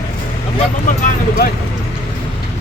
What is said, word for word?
Kamu mau makan dulu, guys.